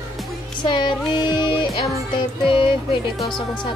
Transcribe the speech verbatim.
seri M T P V D nol satu